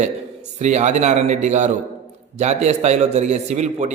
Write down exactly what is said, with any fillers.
శ్రీ ఆదినారాయణ రెడ్డి గారు జాతీయ స్థాయిలో జరిగే సివిల్ పోటీ